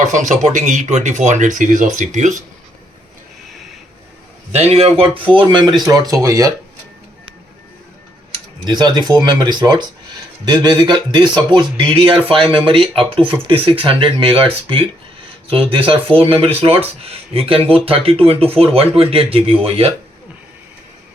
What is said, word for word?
from supporting E twenty-four hundred series of C P Us. Then you have got four memory slots over here. These are the four memory slots. This basically this supports D D R five memory up to fifty-six hundred megahertz speed. So these are four memory slots. You can go thirty-two into four, one twenty-eight G B over here.